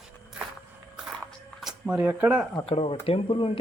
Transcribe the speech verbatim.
మరి ఎక్కడ అక్కడ ఒక టెంపుల్ ఉంటే